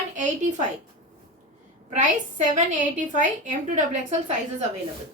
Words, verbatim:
eighty-five. Price seven eighty-five. M two X X L sizes available.